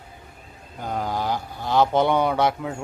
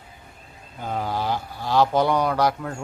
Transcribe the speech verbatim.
ఆ పొలం డాక్యుమెంట్స్